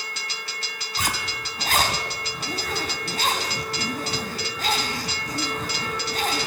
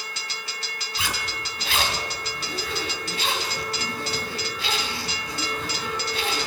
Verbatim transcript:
(no speech)